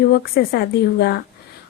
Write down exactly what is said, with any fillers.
युवक से शादी हुआ